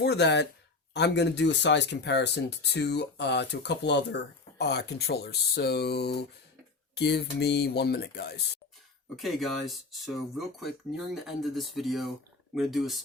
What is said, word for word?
For that, I'm going to do a size comparison to uh, to a couple other uh, controllers. So give me one minute, guys. Okay, guys. So real quick, nearing the end of this video, I'm going to do a